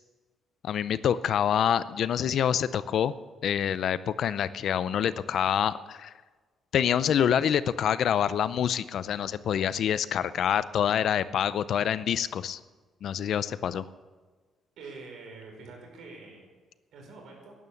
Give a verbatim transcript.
A mí me tocaba, yo no sé si a vos te tocó, eh, la época en la que a uno le tocaba, tenía un celular y le tocaba grabar la música, o sea, no se podía así descargar, toda era de pago, toda era en discos. No sé si a vos te pasó. Eh, fíjate que en ese momento